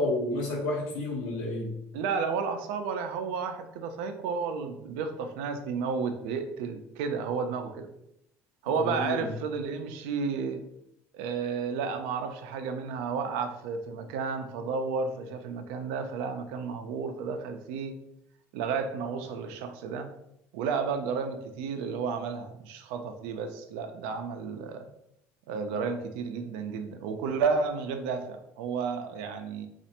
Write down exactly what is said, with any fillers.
ومسك واحد فيهم ولا ايه؟ لا لا، ولا عصابة ولا، هو واحد كده سايكو، هو اللي بيخطف ناس، بيموت، بيقتل كده، هو دماغه كده. هو بقى عرف، اه. فضل يمشي. آه لا، ما اعرفش حاجة منها، وقع في في مكان، فدور، فشاف المكان ده، فلقى مكان مهجور، فدخل فيه لغاية ما وصل للشخص ده. ولقى بقى الجرائم الكتير اللي هو عملها، مش خطف دي بس، لا ده عمل آه، جرائم كتير جدا جدا، وكلها من غير دافع. هو يعني